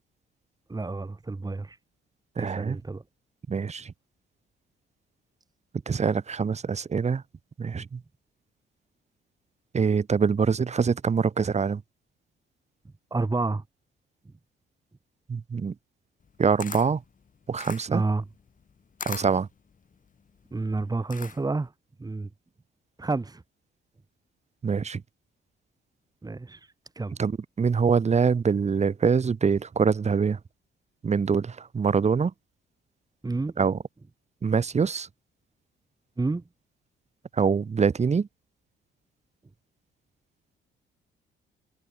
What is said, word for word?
لا غلط، الباير. اسأل آه. انت بقى. ماشي. كنت سألك خمس أسئلة. ماشي. إيه طب البرازيل فازت كم مرة بكأس العالم؟ أربعة. م- في أربعة وخمسة اه. أو سبعة. من أربعة، خمسة، سبعة. مم. خمسة. ماشي. ماشي كم. طب مين هو اللاعب اللي فاز بالكرة الذهبية من دول؟ مارادونا مم. أو ماسيوس مم. أو بلاتيني